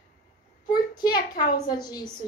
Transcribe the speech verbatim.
Por que a causa disso,